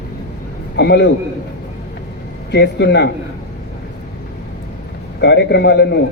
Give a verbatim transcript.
అమలు చేస్తున్న కార్యక్రమాలను